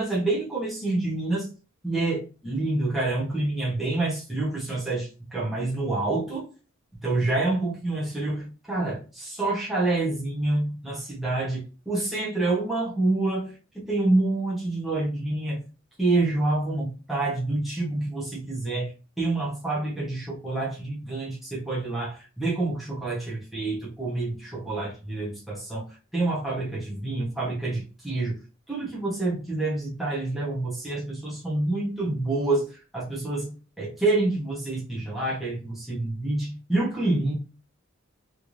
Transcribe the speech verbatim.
É bem no comecinho de Minas e é lindo, cara. É um climinha bem mais frio, por ser uma cidade que fica mais no alto. Então já é um pouquinho mais frio. Cara, só chalézinho na cidade. O centro é uma rua que tem um monte de lojinha, queijo à vontade, do tipo que você quiser. Tem uma fábrica de chocolate gigante que você pode ir lá ver como o chocolate é feito, comer chocolate de degustação. Tem uma fábrica de vinho, fábrica de queijo. Tudo que você quiser visitar, eles levam você. As pessoas são muito boas. As pessoas é, querem que você esteja lá, querem que você visite. E o clima